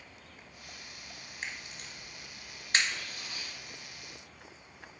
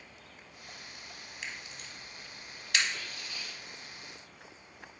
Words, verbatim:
(no speech)